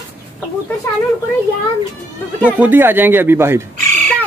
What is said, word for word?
कबूतर शानू उनको यार वो खुद ही आ जाएंगे अभी बाहर।